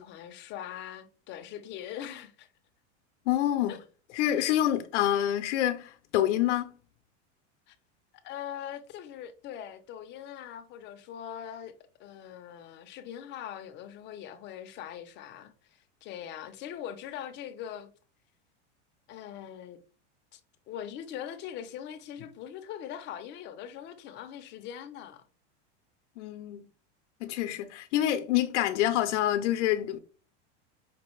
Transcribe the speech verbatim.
喜欢刷短视频。哦，是是用呃是抖音吗？呃，就是对抖音啊，或者说呃视频号，有的时候也会刷一刷。这样，其实我知道这个，呃，我是觉得这个行为其实不是特别的好，因为有的时候挺浪费时间的。嗯，那确实，因为你感觉好像就是